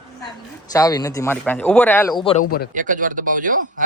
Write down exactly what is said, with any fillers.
ચાવી નથી મારી પાસે. ઉભો રે હાલ, ઉભો રે ઉભો રે એક જ વાર દબાવજો.